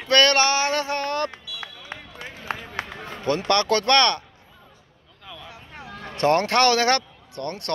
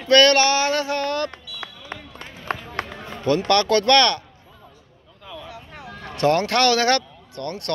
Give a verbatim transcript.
เวลานะครับผลปรากฏว่าสองเท่านะครับสอง